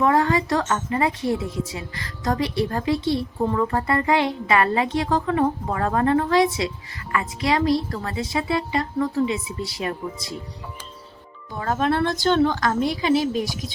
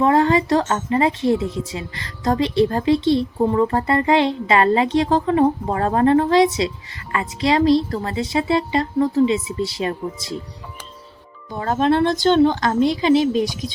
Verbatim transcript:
বড়া হয়তো আপনারা খেয়ে দেখেছেন, তবে এভাবে কি কুমড়ো পাতার গায়ে ডাল লাগিয়ে কখনো বড়া বানানো হয়েছে? আজকে আমি তোমাদের সাথে একটা নতুন রেসিপি শেয়ার করছি। বড়া বানানোর জন্য আমি এখানে বেশ কিছু